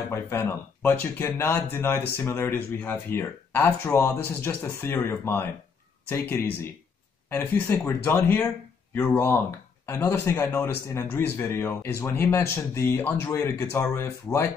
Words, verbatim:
by Venom. But you cannot deny the similarities we have here. After all, this is just a theory of mine. Take it easy. And if you think we're done here, you're wrong. Another thing I noticed in Andri's video is when he mentioned the underrated guitar riff right